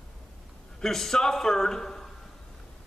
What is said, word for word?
who suffered